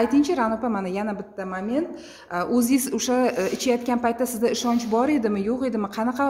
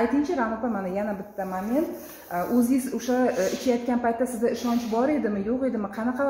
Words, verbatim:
Aytingchi Ranopa, mana yana bitta moment. O'zingiz o'sha ichayotgan paytda sizda ishonch bor edimi, yo'q edimi? Qanaqa